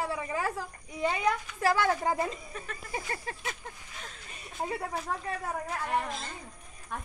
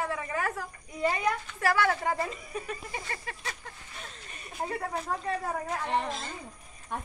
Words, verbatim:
de regreso y ella se va detrás de mí. Ay, que te pensó que de regreso.